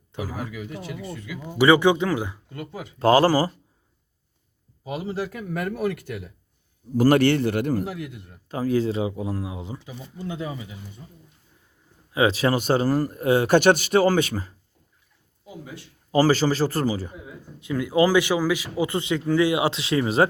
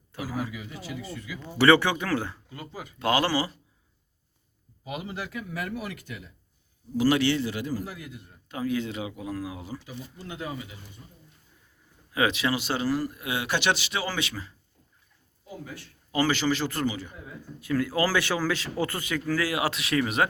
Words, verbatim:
Tamam. Polimer gövde, tamam, çelik olsun, sürgü. Ha. Blok yok değil mi burada? Blok var. Pahalı mı o? Pahalı mı derken mermi on iki TL. Bunlar yedi lira değil mi? Bunlar yedi lira. Tamam, yedi liralık olanını alalım. Tamam, bununla devam edelim o zaman. Evet, Şenol Sarı'nın e, kaç atıştı? on beş mi? on beş. on beş on beş otuz mu oluyor? Evet. Şimdi on beş on beş otuz şeklinde atış şeyimiz var.